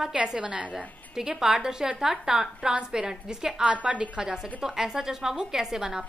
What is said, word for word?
कैसे बनाया जाए, ठीक है, पारदर्शी अर्थात ट्रांसपेरेंट, जिसके आर पार दिखा जा सके, तो ऐसा चश्मा वो कैसे बना